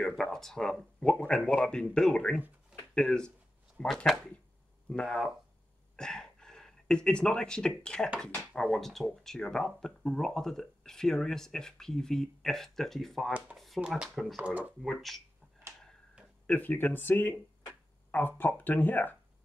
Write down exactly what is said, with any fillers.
about. Um, what, and what I've been building is my cappy. Now, it, it's not actually the cappy I want to talk to you about, but rather the Furious F P V F thirty-five flight controller, which, if you can see, I've popped in here.